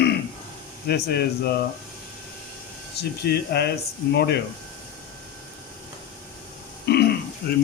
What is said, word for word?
This is a G P S module.